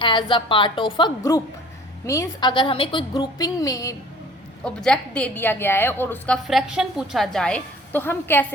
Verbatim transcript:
As a part of a group. Means अगर हमें कोई ग्रुपिंग में ऑब्जेक्ट दे दिया गया है और उसका फ्रैक्शन पूछा जाए तो हम कैसे